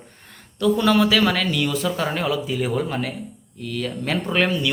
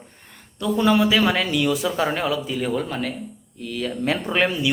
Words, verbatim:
তো শুনামতে মানে নিউজৰ কাৰণে অলপ ডিলে হ'ল, মানে ই মেইন প্ৰব্লেম